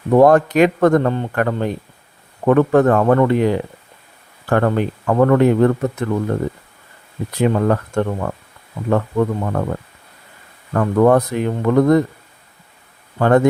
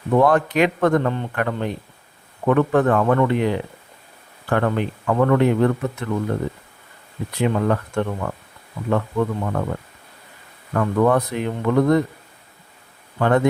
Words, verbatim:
துஆ கேட்பது நம் கடமை, கொடுப்பது அவனுடைய கடமை, அவனுடைய விருப்பத்தில் உள்ளது. நிச்சயம் அல்லாஹ் தருவான். அல்லாஹ் போதுமானவன். நாம் துஆ செய்யும் பொழுது மனதில்